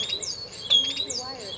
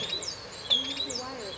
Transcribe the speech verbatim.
You need to wire it.